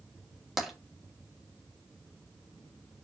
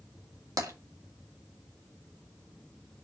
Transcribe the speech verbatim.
(no speech)